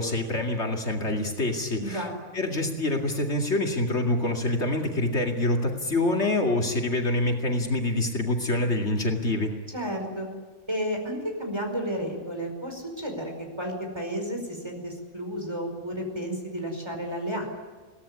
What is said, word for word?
se i premi vanno sempre agli stessi. Esatto. Per gestire queste tensioni si introducono solitamente criteri di rotazione o si rivedono i meccanismi di distribuzione degli incentivi? Certo, e anche cambiando le regole, può succedere che qualche paese si sente escluso oppure pensi di lasciare l'alleanza.